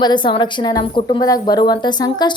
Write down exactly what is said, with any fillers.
ಸಂರಕ್ಷಣೆ ನಮ್ಮ ಕುಟುಂಬದಾಗ ಬರುವಂಥ ಸಂಕಷ್ಟ